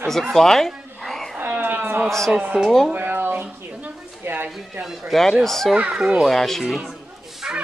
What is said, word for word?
Does it fly? Uh, oh, it's so cool. Well, thank you. Yeah, you've done a great job. That is so cool, Ashy.